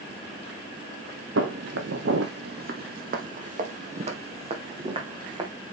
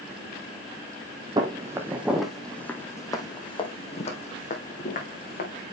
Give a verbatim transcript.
(no speech)